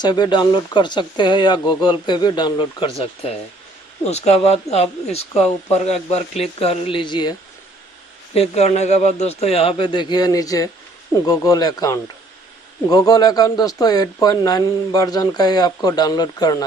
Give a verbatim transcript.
से भी डाउनलोड कर सकते हैं या गूगल पे भी डाउनलोड कर सकते हैं। उसका बाद आप इसका ऊपर एक बार क्लिक कर लीजिए। क्लिक करने के बाद दोस्तों यहाँ पे देखिए नीचे गूगल अकाउंट। गूगल अकाउंट दोस्तों एट पॉइंट नाइन वर्जन का ही आपको डाउनलोड करना